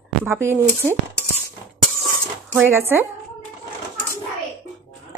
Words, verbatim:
ভাপিয়ে নিয়েছি, হয়ে গেছে।